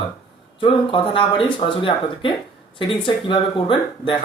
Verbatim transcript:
চলুন কথা না বাড়িয়ে সরাসরি আপনাদেরকে সেটিংসটা কিভাবে করবেন দেখা